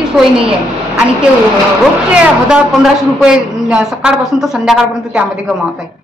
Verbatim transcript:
सोय नाही आहे आणि ते रोजचे हजार पंधराशे रुपये सकाळपासून तर संध्याकाळपर्यंत त्यामध्ये गमावत आहे.